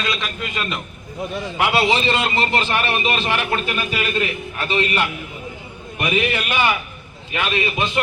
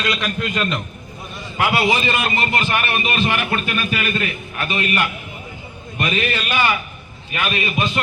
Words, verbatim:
Confusion. ಪಾಪ ಓದಿರೋರು ಮೂರ್ ಮೂರ್ ಸಾವಿರ ಒಂದೂವರೆ ಸಾವಿರ ಕೊಡ್ತೇನೆ ಅಂತ ಹೇಳಿದ್ರಿ, ಅದು ಇಲ್ಲ. ಬರೀ ಎಲ್ಲ ಯಾವ್ದು ಬಸ್